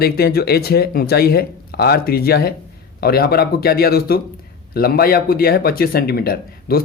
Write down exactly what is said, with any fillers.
देखते हैं जो एच है ऊंचाई है, आर त्रिज्या है, और यहाँ पर आपको क्या दिया दोस्तों, लंबाई आपको दिया है पच्चीस सेंटीमीटर। दोस्तों